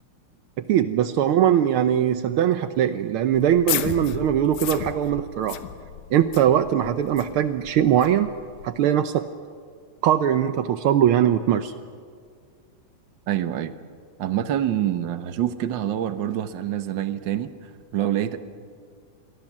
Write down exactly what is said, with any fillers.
اكيد، بس عموما يعني صدقني هتلاقي، لان دايما دايما زي ما بيقولوا كده الحاجه ام الاختراع. انت وقت ما هتبقى محتاج شيء معين هتلاقي نفسك قادر ان انت توصل له يعني وتمارسه. ايوه ايوه. عامة هشوف كده، هدور برضو هسأل ناس زمايلي تاني، ولو لقيت